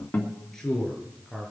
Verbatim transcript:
Sure,